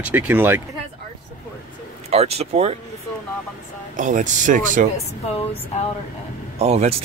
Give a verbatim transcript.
It can like... It has arch support too. Arch support? And this little knob on the side. Oh, that's sick. So, like so this bows out or in. Oh, that's